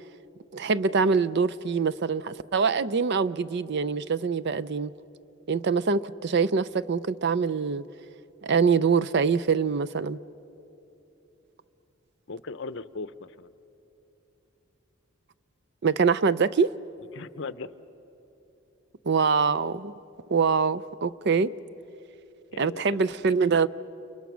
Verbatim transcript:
تحب تعمل دور فيه مثلا، سواء قديم او جديد، يعني مش لازم يبقى قديم. انت مثلا كنت شايف نفسك ممكن تعمل انهي دور في اي فيلم مثلا؟ ممكن ارض الخوف مثلا. مكان احمد زكي؟ ممكن احمد زكي. واو. واو، اوكي. يعني بتحب الفيلم ده؟